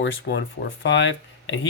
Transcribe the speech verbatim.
force one four five, and he